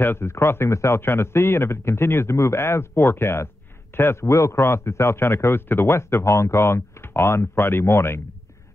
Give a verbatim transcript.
Tess is crossing the South China Sea, and if it continues to move as forecast, Tess will cross the South China coast to the west of Hong Kong on Friday morning.